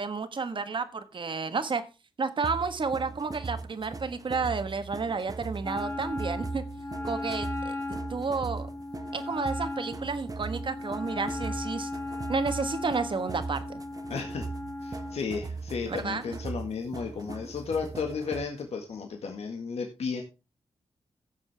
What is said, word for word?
mucho en verla porque, no sé, no estaba muy segura, como que la primera película de Blade Runner había terminado tan bien, como que eh, tuvo, es como de esas películas icónicas que vos mirás y decís, no necesito una segunda parte. Sí, sí, también pienso lo mismo, y como es otro actor diferente, pues como que también le pide